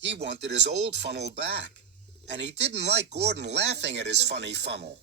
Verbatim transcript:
He wanted his old funnel back, and he didn't like Gordon laughing at his funny funnel.